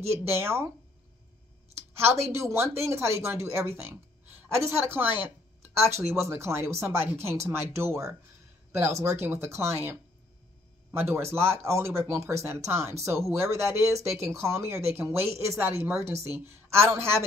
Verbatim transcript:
get down, how they do one thing is how they're going to do everything. I just had a client, actually it wasn't a client, it was somebody who came to my door, but I was working with a client. My door is locked. I only work one person at a time. So whoever that is, they can call me or they can wait. It's not an emergency. I don't have